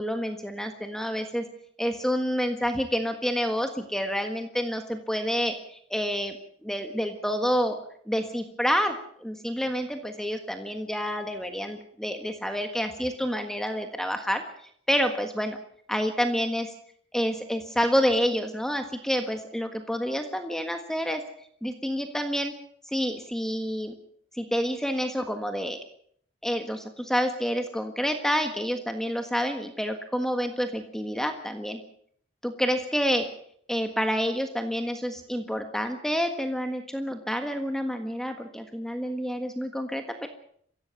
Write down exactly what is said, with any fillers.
lo mencionaste, ¿no? A veces es un mensaje que no tiene voz y que realmente no se puede, eh, del del todo descifrar. Simplemente, pues, ellos también ya deberían de de saber que así es tu manera de trabajar, pero, pues, bueno, ahí también es es es algo de ellos, ¿no? Así que, pues, lo que podrías también hacer es distinguir también si si si te dicen eso como de, eh, o sea, tú sabes que eres concreta y que ellos también lo saben, y pero ¿cómo ven tu efectividad también? ¿Tú crees que, eh, para ellos también eso es importante? ¿Te lo han hecho notar de alguna manera? Porque al final del día eres muy concreta, pero